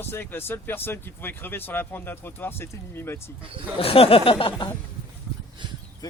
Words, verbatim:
Je savais que la seule personne qui pouvait crever sur la pente d'un trottoir, c'était Mimi Mati.